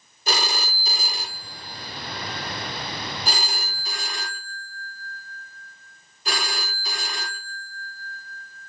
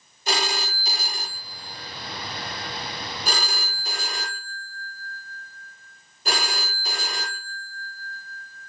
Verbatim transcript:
(no speech)